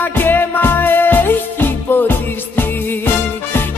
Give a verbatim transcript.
και μα έχει ποτιστεί.